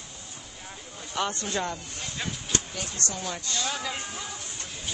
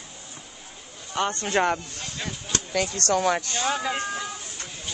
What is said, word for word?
Awesome job. Thank you so much.